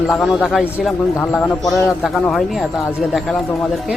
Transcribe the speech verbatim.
লাগানো দেখাইছিলাম, কিন্তু ধান লাগানোর পরে দেখানো হয়নি, তা আজকে দেখালাম তোমাদেরকে।